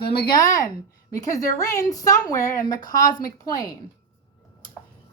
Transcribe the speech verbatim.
them again because they're written somewhere in the cosmic plane.